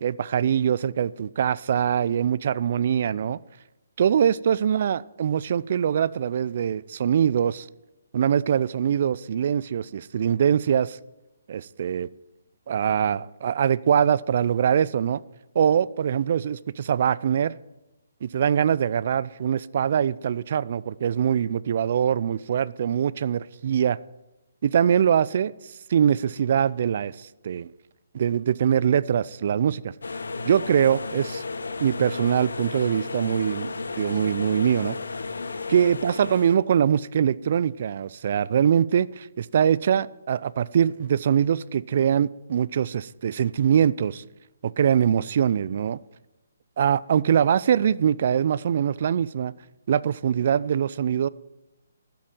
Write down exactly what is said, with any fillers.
y hay pajarillos cerca de tu casa y hay mucha armonía, ¿no? Todo esto es una emoción que logra a través de sonidos, una mezcla de sonidos, silencios y estridencias este, a, a, adecuadas para lograr eso, ¿no? O, por ejemplo, escuchas a Wagner y te dan ganas de agarrar una espada e irte a luchar, ¿no? Porque es muy motivador, muy fuerte, mucha energía. Y también lo hace sin necesidad de, la, este, de, de tener letras las músicas. Yo creo, es mi personal punto de vista muy, digo, muy, muy mío, ¿no? Que pasa lo mismo con la música electrónica. O sea, realmente está hecha a, a partir de sonidos que crean muchos este, sentimientos o crean emociones, ¿no? Ah, aunque la base rítmica es más o menos la misma, la profundidad de los sonidos